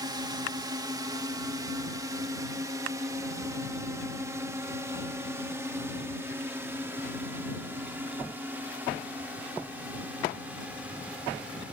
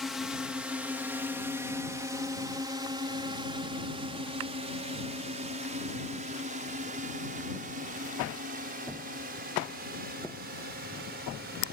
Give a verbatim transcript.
(no speech)